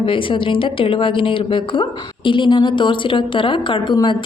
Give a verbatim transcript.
ಬೇಯಿಸೋದ್ರಿಂದ ತೆಳುವಾಗಿನೇ ಇರಬೇಕು. ಇಲ್ಲಿ ನಾನು ತೋರಿಸಿರೋ ಥರ ಕಡುಬು ಮಧ್ಯೆ